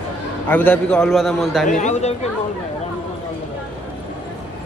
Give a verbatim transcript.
आबुधाबीको अलवादा मल दामी रे।